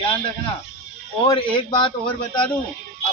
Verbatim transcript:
ध्यान रखना। और एक बात और बता दूं,